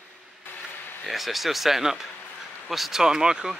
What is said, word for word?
Yeah, so still setting up. What's the time, Michael?